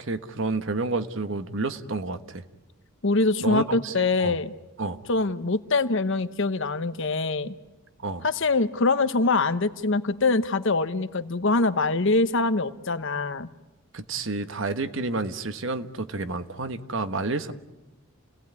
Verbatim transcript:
그렇게 그런 별명 가지고 놀렸었던 것 같아. 우리도 너는 중학교 혹시, 어, 때 어, 좀 못된 별명이 기억이 나는 게 어, 사실 그러면 정말 안 됐지만 그때는 다들 어리니까 누구 하나 말릴 사람이 없잖아. 그치. 다 애들끼리만 있을 시간도 되게 많고 하니까 말릴 사,